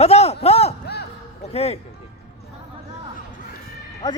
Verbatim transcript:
가자! 가! 오케이.